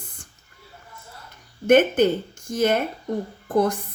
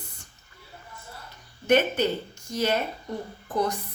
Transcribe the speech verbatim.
dt, que é o cosseno